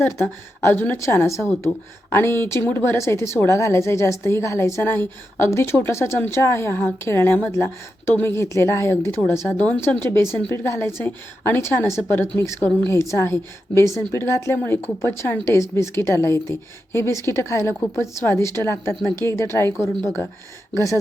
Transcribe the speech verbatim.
तर ना अजूनच छान असा होतो. आणि चिमूटभरच इथे सोडा घालायचा आहे, जास्तही घालायचा नाही. अगदी छोटासा चमचा आहे हा खेळण्यामधला, तो मी घेतलेला आहे अगदी थोडासा. दोन चमचे बेसन पीठ घालायचं आहे आणि छान असं परत मिक्स करून घ्यायचं आहे. बेसन पीठ घातल्यामुळे खूपच छान टेस्ट बिस्किटाला येते. हे बिस्किटं खायला खूपच स्वादिष्ट लागतात. नक्की एकदा ट्राय करून बघा. घसा